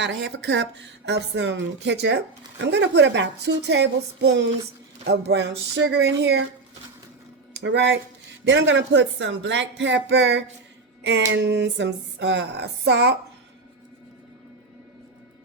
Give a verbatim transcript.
About a half a cup of some ketchup. I'm going to put about two tablespoons of brown sugar in here. All right. Then I'm going to put some black pepper and some uh, salt.